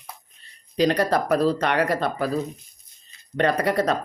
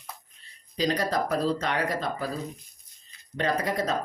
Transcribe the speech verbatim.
తినక తప్పదు, తాగక తప్పదు, బ్రతకక తప్పదు.